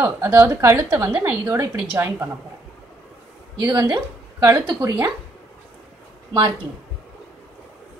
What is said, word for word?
அதாவது கழுத்தை வந்து நான் இதோட இப்படி ஜாயின் பண்ண போகிறேன். இது வந்து கழுத்துக்குரிய மார்க்கிங்.